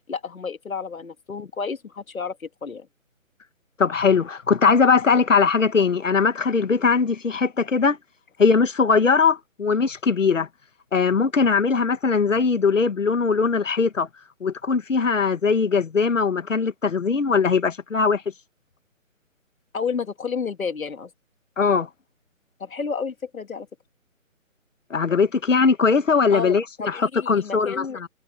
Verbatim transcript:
لأ، هم يقفلوا على بقى نفسهم كويس وما حدش يعرف يدخل يعني. طب حلو، كنت عايزة بقى أسألِك على حاجة تاني، أنا مدخل البيت عندي فيه حتة كده هي مش صغيرة ومش كبيرة، آآ ممكن أعملها مثلًا زي دولاب لونه لون الحيطة وتكون فيها زي جزامة ومكان للتخزين والّا هيبقى شكلها وِحِش؟ أول ما تدخلي من الباب يعني قصدِك. آه. طب حلوة أوي الفكرة دي على فكرة. عجبتِك يعني كويسة والّا آه، بلاش نحط هتخلّي console المكان مثلًا؟